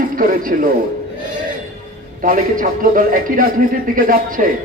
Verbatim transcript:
করেছিল, তাহলে কি ছাত্রদল একই রাজনীতির দিকে যাচ্ছে?